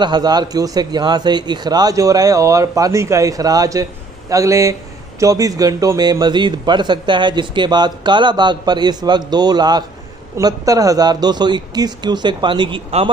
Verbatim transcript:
हज़ार क्यूसेक यहाँ से इखराज हो रहा है और पानी का इखराज अगले चौबीस घंटों में मज़ीद बढ़ सकता है, जिसके बाद कालाबाग पर इस वक्त दो लाख उनहत्तर हज़ार दो सौ इक्कीस क्यूसेक पानी की आमद